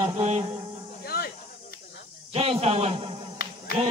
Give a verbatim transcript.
Jai Sawan.